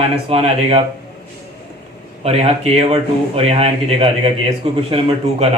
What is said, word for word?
Minus one आ जाएगा और यहाँ के ओवर टू और यहाँ इनकी जगह आ जाएगा के। इसको क्वेश्चन नंबर टू का